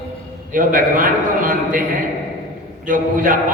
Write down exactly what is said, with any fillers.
जो भगवान को मानते हैं, जो पूजा